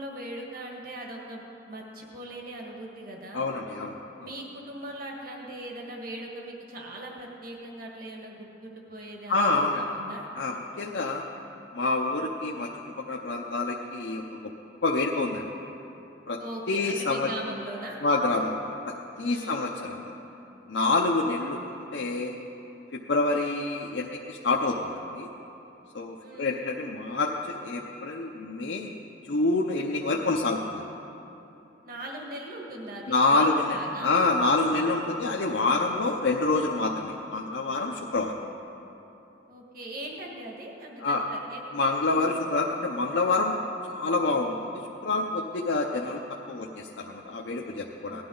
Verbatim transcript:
వేడుక అంటే అదొక మర్చిపోలేని అనుభూతి గదా! అవునండి. అవును. మీ కుటుంబంలో అట్లాంటి ఏదైనా వేడుక మీకు చాలా ప్రత్యేకంగా అట్లా ఏమైనా గుర్తుండిపోయేది ఆ! అట్లా ఏమైనా అవునండి. ఉందా? ఆ! ముఖ్యంగా మా ఊరికి, మా చుట్టుపక్కల ప్రాంతాలకి ఒక గొప్ప వేడుక ఉందండి. ప్రతి ఓకే. అంటే మీ సంవత్ గ్రామంలోనా? మా గ్రామంలో. ప్రతి హ్మ్. సంవత్సరం నాలుగు నెలలు అంటే ఫిబ్రవరి ఎండింగ్‌కి స్టార్ట్ అవుతుందండి. సో, ఫిబ్రవరి హ్మ్. ఎండింగ్ అంటే మార్చ్, ఏప్రిల్, మే, జూన్ ఎండింగ్ వరకు కొనసాగుతుందది. నాలుగు నెలలుంటుందా అది నాలుగు నె జాతరలాగా? ఆ! నాలుగు నెలలుంటుంది. అది వారంలో రెండు రోజులు మాత్రమే. మంగళవారం, శుక్రవారం. ఓకే. ఏంటండి అది? అంటే ఆ! దాని ప్రత్యేకత ఏంటి? మంగళవారం, శుక్రవారం అంటే మంగళవారం చాలా బావుంటుంది. శుక్రవారం కొద్దిగా జనాలు తక్కువ వచ్చేస్తారన్నమాట. ఆ వేడుక జరుపుకోవడానికి.